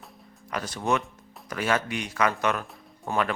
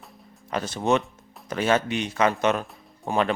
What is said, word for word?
Hal tersebut terlihat di kantor pemadam